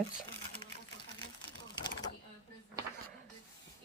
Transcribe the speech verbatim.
Evet.